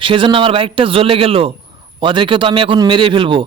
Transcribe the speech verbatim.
সেজন্য আমার বাইকটা জ্বলে গেল। ওদেরকে তো আমি এখন মেরে ফেলবো।